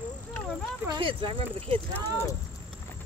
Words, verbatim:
I remember. The kids, I remember the kids now.